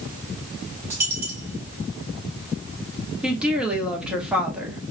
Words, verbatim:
She dearly loved her father.